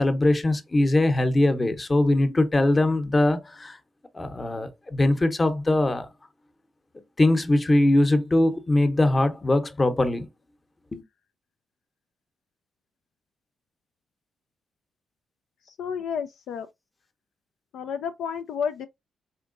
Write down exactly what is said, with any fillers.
celebrations is a healthier way. So we need to tell them the uh, benefits of the things which we use it to make the heart works properly. So yes, uh, another point, what